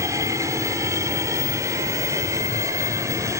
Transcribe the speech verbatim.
(no speech)